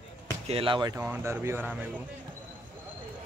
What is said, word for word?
केला बैठा हुआ, डर भी हो रहा है मेरे को।